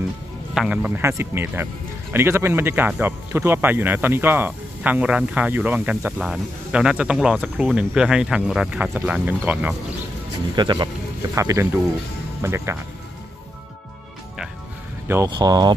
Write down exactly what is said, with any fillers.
ต่างกันประมาณห้าสิบเมตรครับอันนี้ก็จะเป็นบรรยากาศแบบทั่วๆไปอยู่นะตอนนี้ก็ทางร้านค้าอยู่ระหว่างการจัดร้านแล้วน่าจะต้องรอสักครู่หนึ่งเพื่อให้ทางร้านค้าจัดร้านกันก่อนเนาะอันนี้ก็จะแบบจะพาไปเดินดูบรรยากาศเดี๋ยวขอ